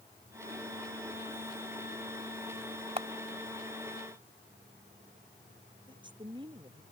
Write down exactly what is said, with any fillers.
What's the meaning of it?